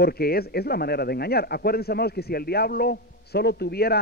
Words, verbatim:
Porque es, es la manera de engañar. Acuérdense, hermanos, que si el diablo solo tuviera